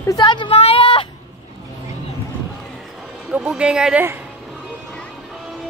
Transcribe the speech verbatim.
Is that Maya? Go booking right there.